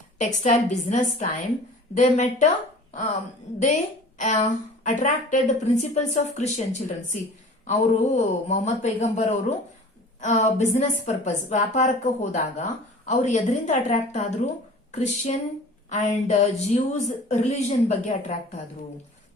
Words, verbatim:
textile business time, they met a, um, they uh, attracted the principles of Christian children. See, ಅವರು ಮೊಹಮ್ಮದ್ ಪೈಗಂಬರ್ ಅವರು business purpose ವ್ಯಾಪಾರಕ್ಕೆ ಹೋದಾಗ ಅವ್ರು ಎದರಿಂದ attract ಆದ್ರು? Christian and juice religion ಬಗ್ಗೆ attract ಆದ್ರು.